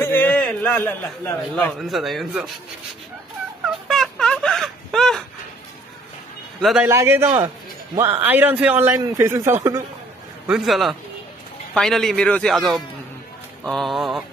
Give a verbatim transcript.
ए ल ल ल ल ल हुन्छ दाइ हुन्छ ल दाइ लागे त म आइरहन्छु अनलाइन फेसबुक चलाउनु हुन्छ ल फाइनली मेरो चाहिँ आज